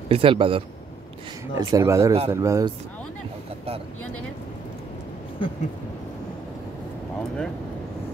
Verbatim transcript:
El Salvador. No, El Salvador, El Salvador. ¿A dónde? Al Qatar. ¿Y dónde es? ¿A dónde?